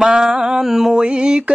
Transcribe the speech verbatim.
ban mũi